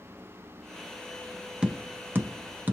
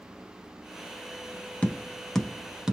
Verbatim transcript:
(no speech)